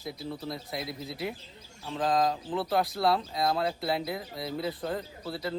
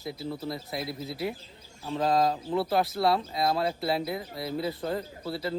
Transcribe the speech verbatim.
সেটি নতুন এক সাইডে ভিজিটে আমরা মূলত আসলাম আমার এক ক্লায়েন্টের মিরেশ্বর প্রজেক্টের